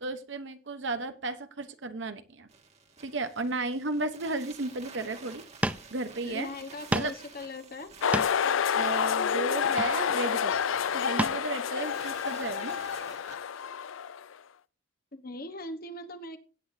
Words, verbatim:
तो इस पे मेरे को ज़्यादा पैसा खर्च करना नहीं है, ठीक है। और ना ही हम वैसे भी हल्दी सिंपल ही कर रहे हैं, थोड़ी घर पे ही है। मतलब से कलर का है वो है रेड का, तो हल्दी का तो रेड कलर यूज कर जाएगा ना। नहीं हल्दी में तो मैं